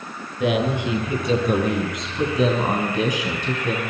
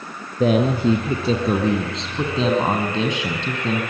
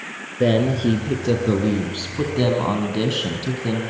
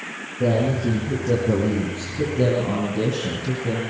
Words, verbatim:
Then he picked up the leaves, put them on a dish and took them